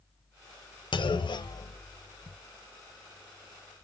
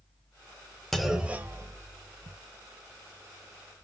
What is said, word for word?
(no speech)